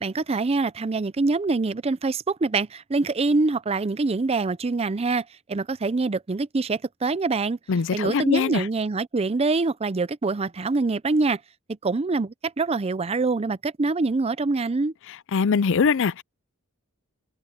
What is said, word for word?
Bạn có thể ha là tham gia những cái nhóm nghề nghiệp ở trên Facebook này bạn, LinkedIn hoặc là những cái diễn đàn mà chuyên ngành ha, để mà có thể nghe được những cái chia sẻ thực tế nha bạn. Mình sẽ Bạn thử gửi tham tin gia nhắn nè. nhẹ nhàng hỏi chuyện đi, hoặc là dự các buổi hội thảo nghề nghiệp đó nha, thì cũng là một cái cách rất là hiệu quả luôn để mà kết nối với những người ở trong ngành. À, mình hiểu rồi nè.